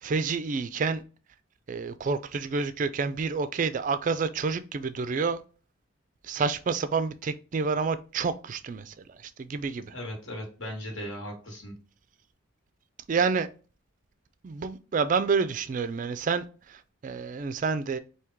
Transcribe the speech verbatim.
Feci iyiyken, e, korkutucu gözüküyorken bir okey de Akaza çocuk gibi duruyor. Saçma sapan bir tekniği var ama çok güçlü mesela işte gibi gibi. Evet evet bence de ya haklısın. Yani bu ya ben böyle düşünüyorum yani sen e, sen de